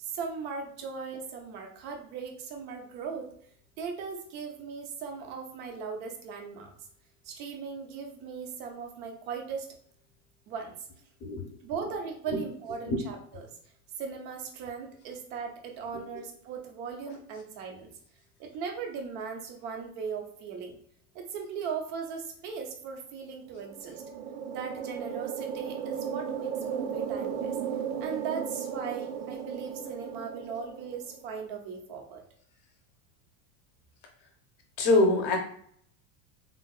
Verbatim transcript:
Some mark joy, some mark heartbreak, some mark growth. Theaters give me some of my loudest landmarks. Streaming give me some of my quietest ones. Both are equally important chapters. Cinema's strength is that it honors both volume and silence. It never demands one way of feeling. It simply offers a space for feeling to exist. That generosity is what makes movie timeless, and that's why I believe cinema will always find a way forward. True,